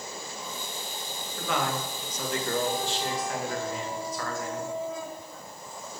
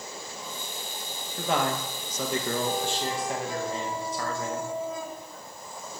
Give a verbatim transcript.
Goodbye, said the girl as she extended her hand to Tarzan.